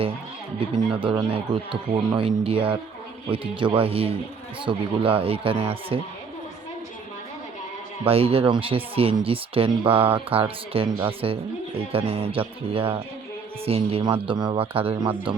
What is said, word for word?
বিভিন্ন ধরনের গুরুত্বপূর্ণ ইন্ডিয়ার ঐতিহ্যবাহী ছবিগুলা এইখানে আছে। বাইরের অংশে সিএনজি স্ট্যান্ড বা কার স্ট্যান্ড আছে। এইখানে যাত্রীরা সিএনজির মাধ্যমে বা কারের মাধ্যমে